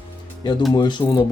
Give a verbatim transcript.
Я думаю, що воно